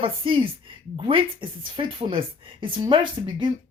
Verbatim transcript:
ceased. Great is his faithfulness. His mercy begin